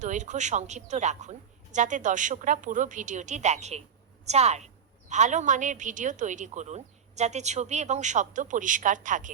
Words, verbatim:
দৈর্ঘ্য সংক্ষিপ্ত রাখুন যাতে দর্শকরা পুরো ভিডিওটি দেখে। চার, ভালো মানের ভিডিও তৈরি করুন যাতে ছবি এবং শব্দ পরিষ্কার থাকে।